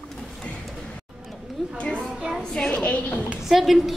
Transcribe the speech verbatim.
Just say eighty. seventy.